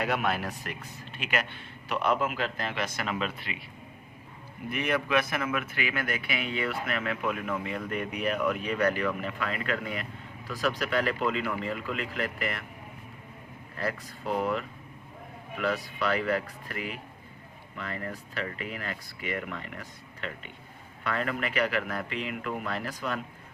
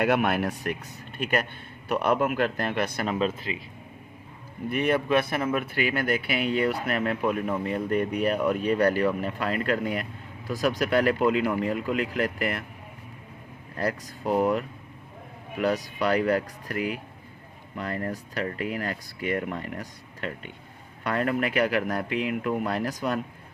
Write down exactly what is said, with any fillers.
आएगा minus six. ठीक है, तो अब हम करते हैं क्वेश्चन नंबर थ्री। जी अब क्वेश्चन नंबर थ्री में देखें, ये उसने हमें पॉलिनोमियल दे दिया और ये वैल्यू हमने फाइंड करनी है। तो सबसे पहले पॉलिनोमियल को लिख लेते हैं, x four plus five x three minus thirteen x square minus thirty. Find हमने क्या करना है, पी इंटू माइनस वन।